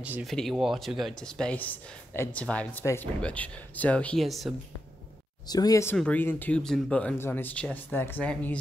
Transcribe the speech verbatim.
Just Infinity War to go into space and survive in space, pretty much. So he has some, so he has some breathing tubes and buttons on his chest there because I haven't used